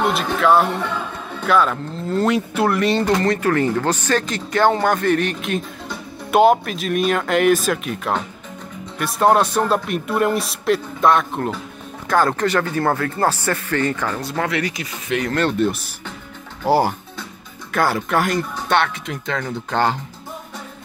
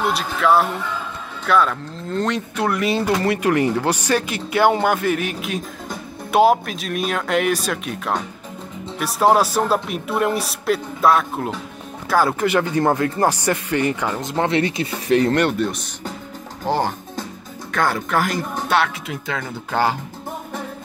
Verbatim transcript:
de carro, cara, muito lindo, muito lindo. Você que quer um Maverick top de linha, é esse aqui, cara. Restauração da pintura é um espetáculo. Cara, o que eu já vi de Maverick, nossa, é feio, hein, cara. Uns Maverick feio, meu Deus. Ó, cara, o carro é intacto, o interno do carro.